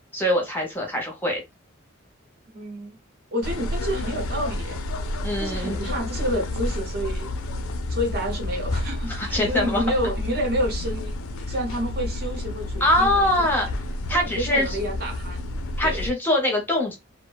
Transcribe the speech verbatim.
所以我猜测他是会。嗯，我觉得你分析很有道理，但是很遗憾，这是个冷知识，所以所以答案是没有。真的吗？没有，鱼类没有声音，虽然他们会休息或处于啊，他只是它只是做那个动作。